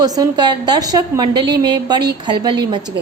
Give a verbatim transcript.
को सुनकर दर्शक मंडली में बड़ी खलबली मच गई।